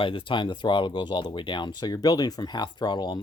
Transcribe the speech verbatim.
by the time the throttle goes all the way down. So you're building from half throttle